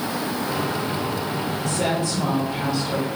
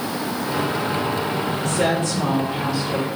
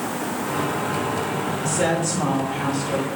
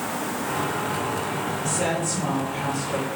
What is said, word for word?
Sad smile passed over